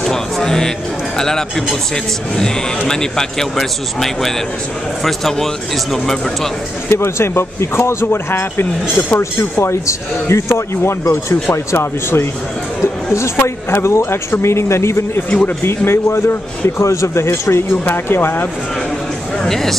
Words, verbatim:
Well, uh, a lot of people said uh, Manny Pacquiao versus Mayweather. First of all, it's November twelfth. Yeah, but I'm saying, but because of what happened, the first two fights, you thought you won both two fights, obviously. Does this fight have a little extra meaning than even if you would have beaten Mayweather because of the history that you and Pacquiao have? Yes,